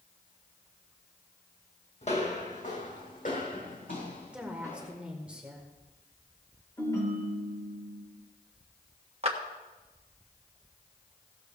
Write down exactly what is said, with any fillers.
Dare I ask your name, monsieur?